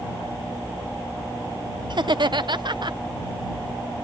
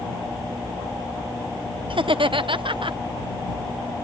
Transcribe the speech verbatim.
(no speech)